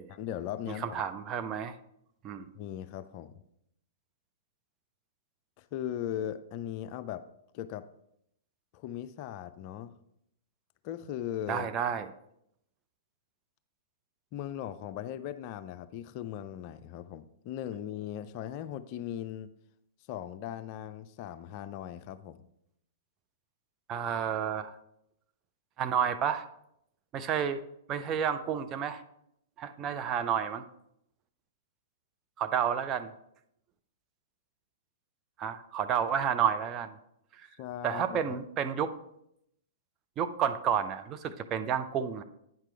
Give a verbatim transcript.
งั้นเดี๋ยวรอบมีนี้ผมคำถามเพิ่มไหมอืมมีครับผมคืออันนี้เอาแบบเกี่ยวกับภูมิศาสตร์เนาะก็คือได้ได้เมืองหลวงของประเทศเวียดนามเนี่ยครับพี่คือเมืองไหนครับผมหนึ่งมีช้อยให้โฮจิมินห์สองดานังสามฮานอยครับผมเอ่อฮานอยปะไม่ใช่ไม่ใช่ย่างกุ้งใช่ไหมฮะน่าจะฮานอยมั้งขอเดาแล้วกันฮะขอเดาว่าฮานอยแล้วกันใช่แต่ถ้าเป็นเป็นยุคยุคก่อนๆน่ะรู้สึกจะเป็นย่างกุ้งนะ